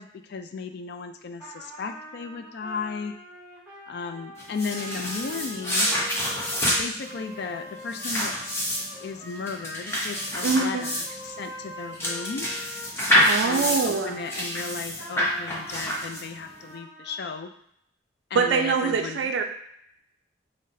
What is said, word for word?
because maybe no one's going to suspect they would die. Um, and then in the morning, basically the, the person that is murdered gets a letter sent to their room. Oh. Open it and realize, oh, okay, I'm dead, then they have to leave the show. And but they know who the traitor